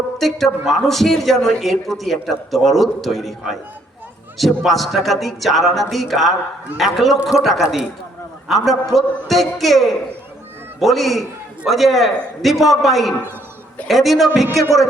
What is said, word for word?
প্রত্যেকটা মানুষের যেন এর প্রতি একটা দরদ তৈরি হয়। সে পাঁচ টাকা দিক, চার আনা দিক, আর এক লক্ষ টাকা দিক, আমরা প্রত্যেককে বলি ওই যে দীপক বাইন এদিনও ভিক্ষে করে